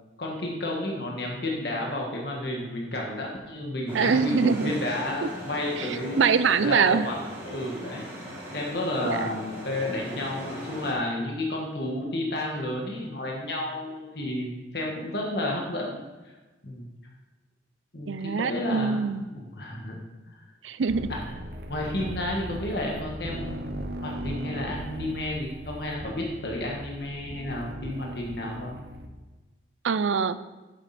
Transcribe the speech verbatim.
con phi công ấy nó ném viên đá vào cái màn hình, mình cảm giác như mình À. đang bị một viên đá bay tới Bay thẳng lao vào vào. mặt. Ừ đấy, xem rất là Dạ. phê đánh nhau. Nói chung là những cái con thú titan lớn ý, nó đánh nhau thì xem cũng rất là hấp dẫn. Ừ. Ừ, thì không Dạ. biết là à, ngoài phim ra thì không biết là em có xem hoạt hình hay là anime gì không, hay là có biết tới anime hay là phim hoạt hình nào không? Ờ,